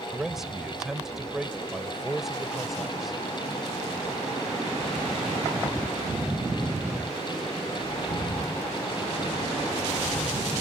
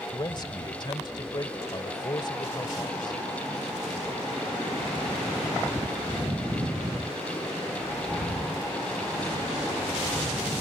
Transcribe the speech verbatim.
Kerensky attempted to break it by the force of the Cossacks.